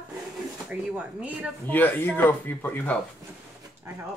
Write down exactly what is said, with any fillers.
Or you want me to pull? Yeah, you stuff? Go. You put. You help. I help.